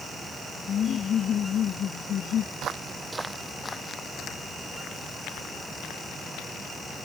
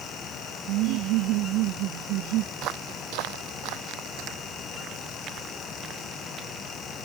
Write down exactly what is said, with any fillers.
(no speech)